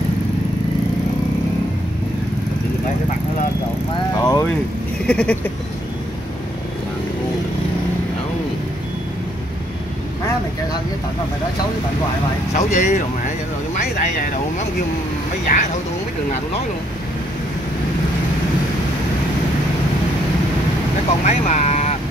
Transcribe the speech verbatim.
Mấy cái mặt nó lên rồi má. Thôi. Má mày chơi thân với Tịnh mà mày nói xấu với Tịnh hoài mày. Xấu gì rồi mẹ, rồi mấy tay này đồ má kêu mấy giả thôi tôi không biết đường nào tôi nói luôn. Cái con máy mà